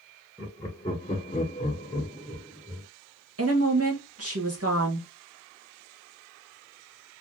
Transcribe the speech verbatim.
In a moment, she was gone.